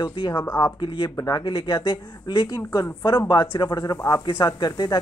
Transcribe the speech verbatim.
होती है हम आपके लिए बना के लेके आते हैं, लेकिन कंफर्म बात सिर्फ और सिर्फ आपके साथ करते हैं